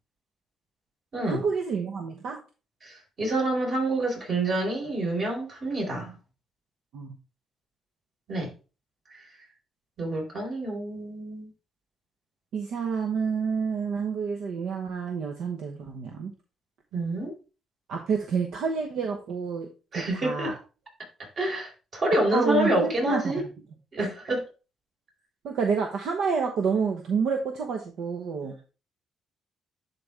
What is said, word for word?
음, 한국에서 유명합니까? 이 사람은 한국에서 굉장히 유명합니다. 어. 네. 누굴까요? 이 사람은 한국에서 유명한 여잔데 그러면 음? 앞에서 괜히 털 얘기해갖고 다 털이 없는 사람이 없긴 하지. 그러니까 내가 아까 하마 해갖고 너무 동물에 꽂혀가지고